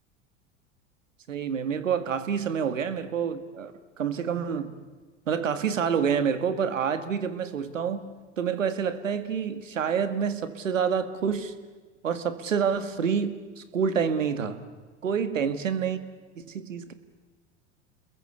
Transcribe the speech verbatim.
सही में मेरे को काफ़ी समय हो गया है मेरे को, अ, कम से कम मतलब काफ़ी साल हो गए हैं मेरे को, पर आज भी जब मैं सोचता हूँ तो मेरे को ऐसे लगता है कि शायद मैं सबसे ज़्यादा खुश और सबसे ज़्यादा फ्री स्कूल टाइम में ही था। कोई टेंशन नहीं किसी चीज़ की।